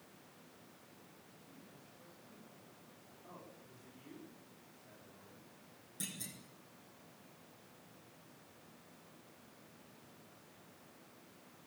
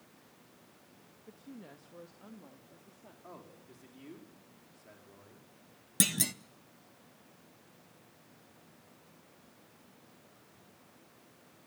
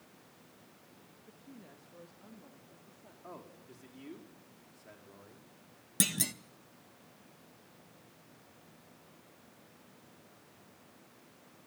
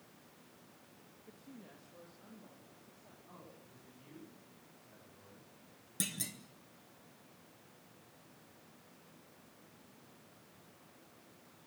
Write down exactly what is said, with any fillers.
Petunias rose unmarked as the sun. Oh, is it you? Said Rory.